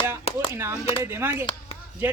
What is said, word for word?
ਜਿੱਤਿਆ ਉਹ ਇਨਾਮ ਜਿਹੜੇ ਦੇਵਾਂਗੇ। ਜੇ